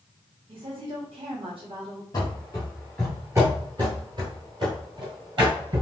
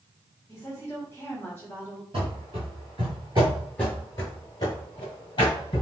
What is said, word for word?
He says he don't care much about old